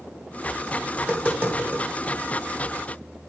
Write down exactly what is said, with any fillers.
(no speech)